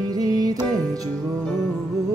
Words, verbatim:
일이 되죠.